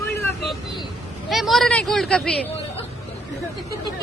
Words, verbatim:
हे मोर नाही cold coffee